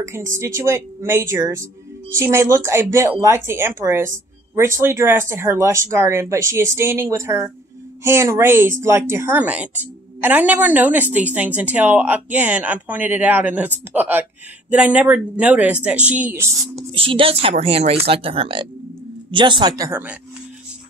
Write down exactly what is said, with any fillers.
constituent majors, she may look a bit like the Empress, richly dressed in her lush garden, but she is standing with her hand raised like the hermit. And I never noticed these things until, again, I pointed it out in this book, that I never noticed that she she does have her hand raised like the hermit. Just like the hermit.